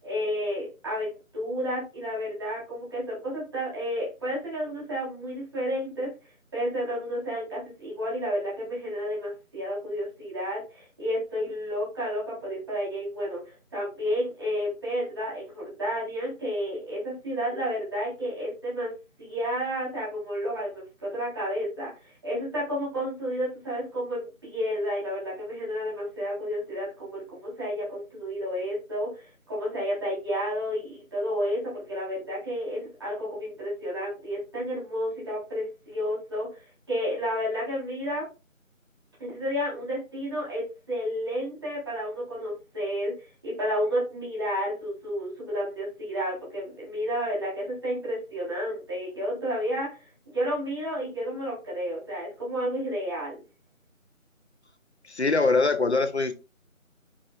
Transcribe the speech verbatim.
eh, aventuras, y la verdad como que son cosas tan, eh, puede ser que algunos sean muy diferentes, puede ser que algunos sean casi igual, y la verdad que me genera demasiada curiosidad y estoy loca, loca por ir para allá. Y bueno, también eh, Petra en Jordania, que esa ciudad la verdad es que es demasiada, o sea, como loca, me explota la cabeza. Eso está como construido, tú sabes, como en piedra, y la verdad que me genera demasiada curiosidad como el cómo se haya construido eso, cómo se haya tallado y, y todo eso, porque la verdad que es algo como impresionante y es tan hermoso y tan precioso que la verdad que mira, ese sería un destino excelente para uno conocer y para uno admirar su, su, su grandiosidad, porque mira, la verdad que eso está impresionante y yo todavía, yo lo miro y yo no me lo creo, o sea, es como algo irreal. Sí, la verdad, de acuerdo a la exposición